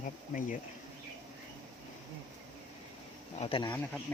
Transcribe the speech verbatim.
ครับไม่เยอะเอาแต่น้ำนะครับ